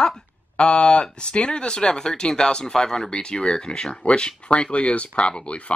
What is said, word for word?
Uh, standard, this would have a thirteen thousand five hundred B T U air conditioner, which, frankly, is probably fine.